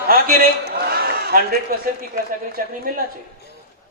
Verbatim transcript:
हाँ कि नहीं? हंड्रेड परसेंट की चाकरी चाकरी मिलना चाहिए।